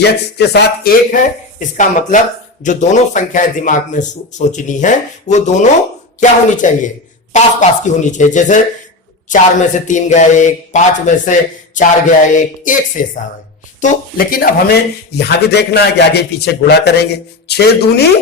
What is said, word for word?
x के साथ एक है, इसका मतलब जो दोनों संख्याएं दिमाग में सोचनी है वो दोनों क्या होनी चाहिए, पास पास की होनी चाहिए। जैसे चार में से तीन गया एक, पांच में से चार गया एक, एक से ऐसा है। तो लेकिन अब हमें यहां भी देखना है कि आगे पीछे गुणा करेंगे, छह दूनी